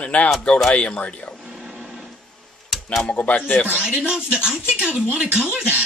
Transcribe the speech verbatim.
And now I'd go to A M radio. Now I'm going to go back there. Bright enough that I think I would want to color that.